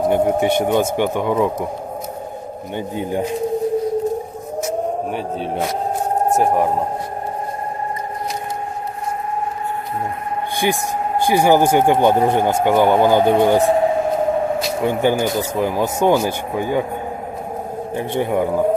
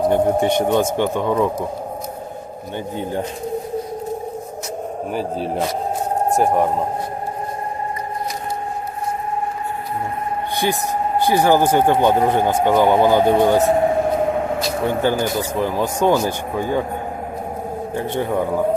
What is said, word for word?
Для дві тисячі двадцять п'ятого року. Неділя. Неділя. Це гарно. шість градусів тепла, дружина сказала, вона дивилась по інтернету своєму. Сонечко, як, як же гарно.